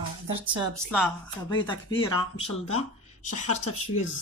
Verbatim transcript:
درت بصله بيضه كبيره مشلضه، شحرتها بشويه